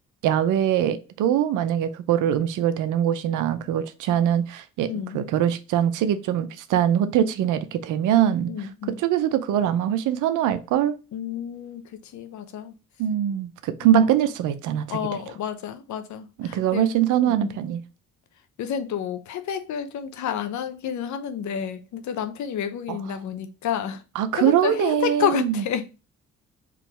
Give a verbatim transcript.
야외도 만약에 그거를 음식을 대는 곳이나 그걸 주최하는 예, 음. 그 결혼식장 측이 좀 비슷한 호텔 측이나 이렇게 되면 음. 그쪽에서도 그걸 아마 훨씬 선호할걸? 음, 그지, 맞아. 음, 그 금방 끝낼 수가 있잖아, 자기들도. 어, 맞아, 맞아. 그걸 근데 훨씬 선호하는 편이야. 요새는 또 패백을 좀 잘 안 하기는 하는데, 근데 또 남편이 어, 외국인이다 보니까 아, 패백도 해야 될 것 그러네. 같아.